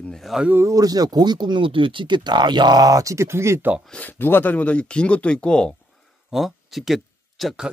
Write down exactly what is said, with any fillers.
아, 어르신이 고기 굽는 것도 집게 딱, 야, 집게 두 개 있다. 누가 따지면 긴 것도 있고, 어? 집게 짝,